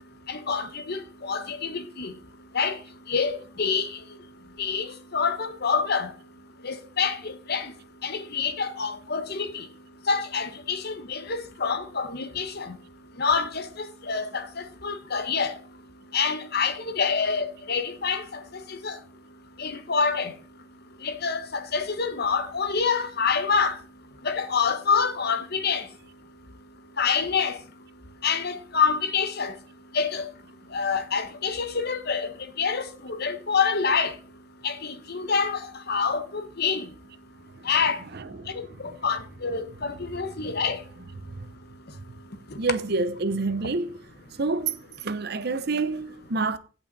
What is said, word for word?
and contribute positively, right? They, they, they solve a problem, respect difference, and create an opportunity. Such education builds a strong communication, not just a s- uh, successful career. And I think re- redefine success is uh, important. Like uh, success is a not only a high marks, but also a confidence, kindness, and competitions. Like uh, education should pre- prepare a student for a life and teaching them how to think, act, and grow con- uh, continuously, right? Yes, yes, exactly. So mm, I can say marks